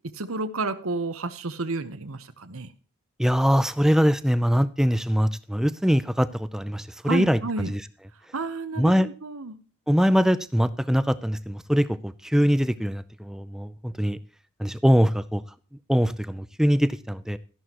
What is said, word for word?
いつ頃からこう発症するようになりましたかね？いや、それがですね、ま、何て言うんでしょう、まあ、ちょっと、ま、鬱にかかったことがありまして、それはい以来ってはい。感じですね。ああ、なる前ほど。もう前まではちょっと全くなかったんですけども、それ以降こう急に出てくるようになって、こう、もうほんとに、なんでしょう、オンオフがこう、かオンオフというかもう急に出てきたので